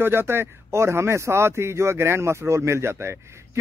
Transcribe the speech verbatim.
हो जाता है और हमें साथ ही जो है ग्रैंड मास्टर रोल मिल जाता है।